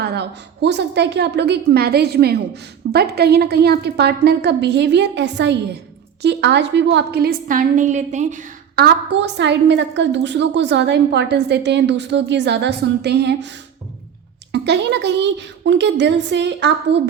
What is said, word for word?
आ रहा हो हो सकता है कि आप लोग एक मैरिज में हो, बट कहीं ना कहीं आपके पार्टनर का बिहेवियर ऐसा ही है कि आज भी वो आपके लिए स्टैंड नहीं लेते हैं, आपको साइड में रखकर दूसरों को ज़्यादा इंपॉर्टेंस देते हैं, दूसरों की ज़्यादा सुनते हैं। कहीं ना कहीं उनके दिल से आप वो